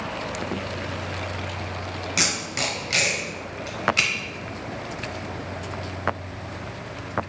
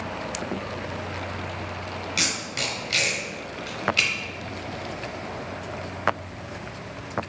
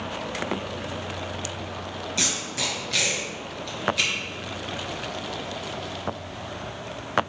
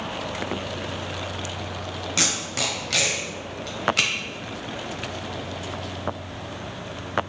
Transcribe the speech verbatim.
(no speech)